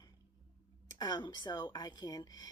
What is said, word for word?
um, so I can